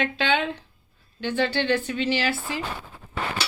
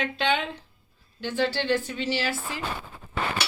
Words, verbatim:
একটা ডেজার্টের রেসিপি নিয়ে আসছি।